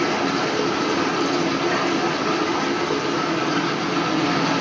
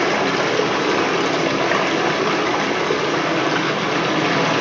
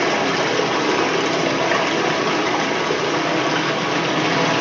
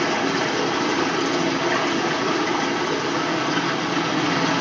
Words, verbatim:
(no speech)